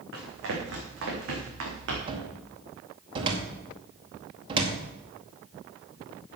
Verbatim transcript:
(no speech)